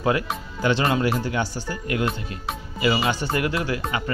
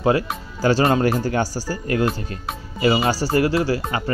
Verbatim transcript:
পরে তাহলে চলুন আমরা এখান থেকে আস্তে আস্তে এগোতে থাকি এবং আস্তে আস্তে এগোতে এগোতে আপনার